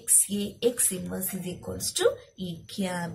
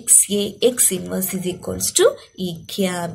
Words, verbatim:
x a x inverse is equals to E cap.